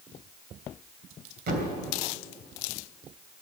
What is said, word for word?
(no speech)